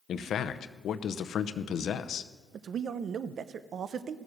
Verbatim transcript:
In fact, what does the Frenchman possess? But we are no better off if they